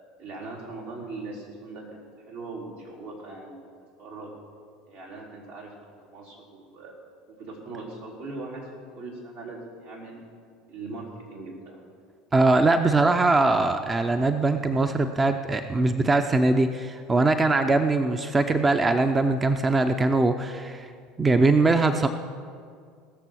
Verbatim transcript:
الإعلانات رمضان السيزون ده كانت حلوة ومشوقة، يعني أنت بتتفرج إعلانات أنت عارف إنها في مصر و- وفودافون واتصال كل واحد كل سنة لازم يعمل الماركتينج بتاعه. آه لا بصراحة، إعلانات بنك مصر بتاعت مش بتاع السنة دي. هو أنا كان عجبني، مش فاكر بقى الإعلان ده من كام سنة اللي كانوا جايبين مدحت ص...